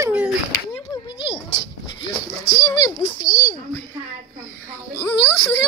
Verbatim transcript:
No, you will eat. You will see.